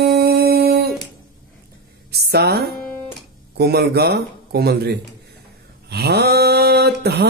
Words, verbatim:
सा कोमल ग कोमल रे। हाथ